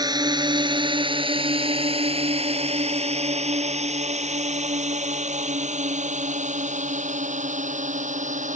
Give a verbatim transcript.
(no speech)